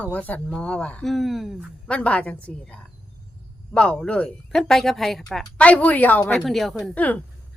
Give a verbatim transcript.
ว่าสันหมอว่าอืมมันบาจังซี่ล่ะเบาเลยเพิ่นไปกับไผค่ะป้าไปผู้เดียวมันไปผู้เดียวเพิ่นอือ